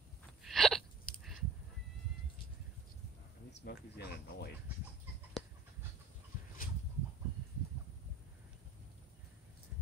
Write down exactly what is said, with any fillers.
I think Smokey's getting annoyed.